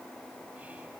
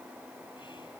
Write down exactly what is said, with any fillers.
(no speech)